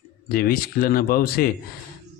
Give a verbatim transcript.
જે વીસ કિલોના ભાવ છે